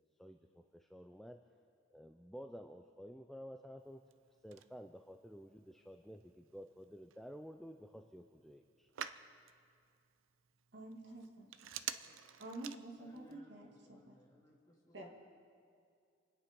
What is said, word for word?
سایتتون فشار اومد، بازم عذرخواهی میکنم از همتون، صرفا به خاطر وجود شادمهری که گادفادر رو در آورده بود میخواست یاکوزایی بشه. آرمین هستم. آرمین صحبت نکردی صحبت.